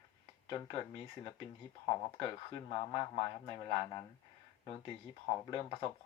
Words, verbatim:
จนเกิดมีศิลปินฮิปฮอปเกิดขึ้นมามากมายครับในเวลานั้นดนตรีฮิปฮอปเริ่มประสบ